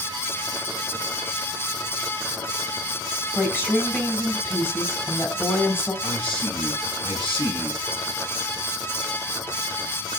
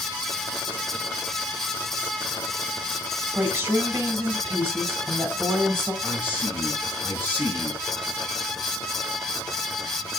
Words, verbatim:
Break string beans into pieces and let boil and soften. I see you, I see you.